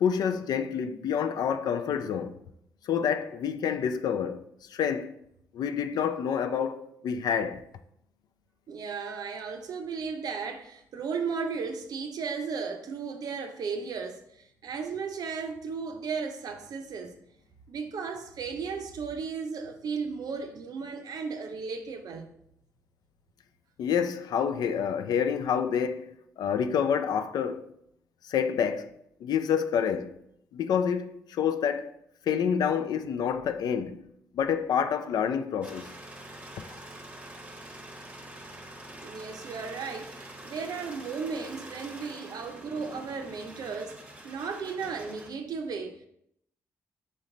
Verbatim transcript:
push us gently beyond our comfort zone so that we can discover strength we did not know about we had. Yeah, I also believe that role models teach us uh, through their failures as much as through their successes because failure stories feel more human and relatable. Yes, how he- uh, hearing how they uh, recovered after setbacks gives us courage because it shows that failing down is not the end but a part of learning process. Yes, you are right. There are moments when we outgrow our mentors, not in a negative way,